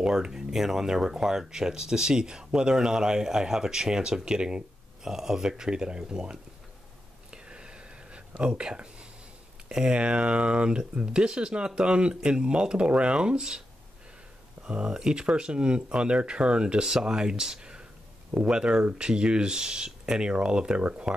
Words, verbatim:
board in on their required chits to see whether or not I, I have a chance of getting uh, a victory that I want. Okay. And this is not done in multiple rounds. Uh, each person on their turn decides whether to use any or all of their required